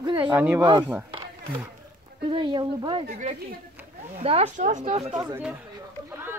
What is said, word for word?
А не важно. Я улыбаюсь. Да, что, что, что, где?